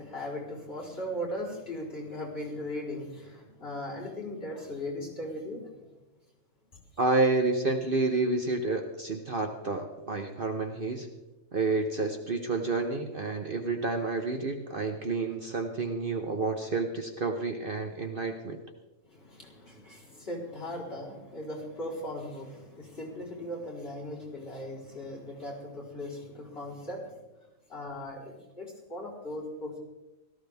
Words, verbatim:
Habit to foster. What else do you think you have been reading? Uh, anything that's really stuck with you? I recently revisited Siddhartha by Herman Hesse. It's a spiritual journey, and every time I read it, I glean something new about self discovery and enlightenment. Siddhartha is a profound book. The simplicity of the language belies uh, the depth of the philosophical concepts. Uh, it- it's one of those books